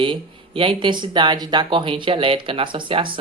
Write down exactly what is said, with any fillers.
e a intensidade da corrente elétrica na associação.